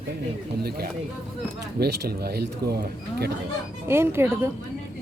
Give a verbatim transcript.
ಮುಂದಕ್ಕೆ ವೇಸ್ಟ್ ಅಲ್ವಾ, ಹೆಲ್ತ್ಗೂ ಕೆಟ್ಟದು. ಏನು ಕೆಟ್ಟದು?